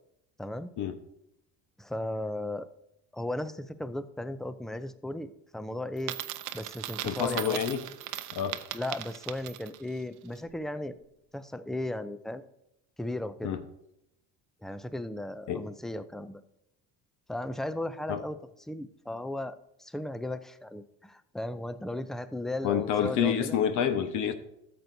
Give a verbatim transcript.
تمام. مم. فهو نفس الفكره بالظبط بتاعت انت قلت ملهاش ستوري، فالموضوع ايه، بس مش انفصال يعني انفصلوا هو. يعني. اه. لا بس هو يعني كان ايه مشاكل يعني تحصل ايه يعني فاهم، كبيره وكده، مم. يعني مشاكل آه، إيه. رومانسيه والكلام ده. فمش عايز بقول لك قوي اه. تفاصيل، فهو بس فيلم يعجبك يعني، فاهم، وانت لو ليك في الحاجات اللي هي وانت الرومانسيه قلت والجو لي اسمه كده. ايه؟ طيب قلت لي اسمه.